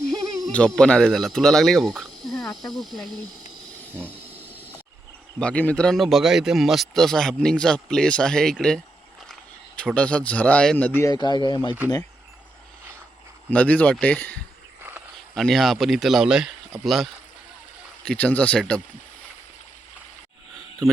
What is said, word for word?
झोप पण आले त्याला. तुला लागली का भूक? आता भूक लागली. बाकी मित्रांनो बघा इथे मस्त असा हॅपनिंगचा प्लेस आहे. इकडे छोटासा झरा आहे, नदी आहे, काय काय माहिती नाही, नदीच वाटते. आणि हा आपण इथे लावलाय आपला किचनचा सेटअप.